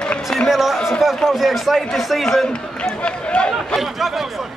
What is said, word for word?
to Miller. It's the first penalty they've saved this season.